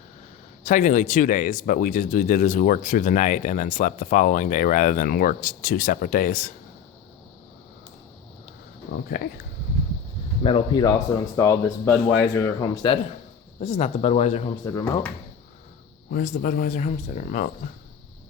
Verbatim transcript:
Technically two days, but we just we did is we worked through the night and then slept the following day rather than worked two separate days. Okay. Metal Pete also installed this Budweiser Homestead. This is not the Budweiser Homestead remote. Where's the Budweiser Homestead remote?